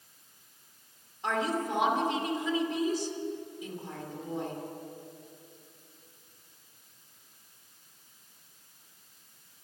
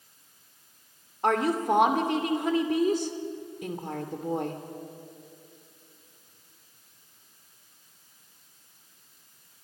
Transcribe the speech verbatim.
"Are you fond of eating honeybees?" inquired the boy.